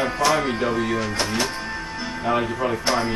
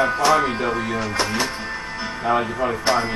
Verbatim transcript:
Find me W M G. Now you can probably find me